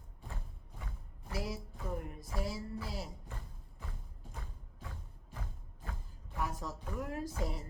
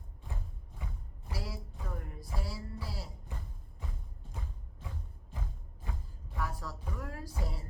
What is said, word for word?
넷, 둘, 셋, 넷. 다섯, 둘, 셋,